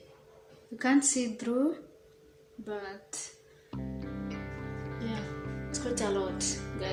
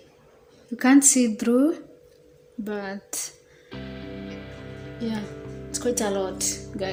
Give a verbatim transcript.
You can't see through, but yeah, it's quite a lot, guys.